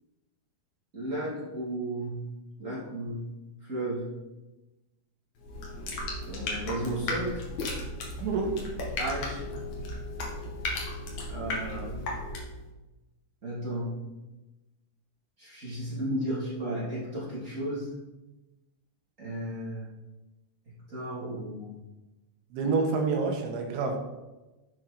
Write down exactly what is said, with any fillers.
Lac ou lac ou fleuve? Euh, vas-y, on saute. Âge. Euh, attends. J'essaie de me dire, je sais pas, Hector quelque chose. Euh, Hector ou. Des noms de famille en H, il y en a grave.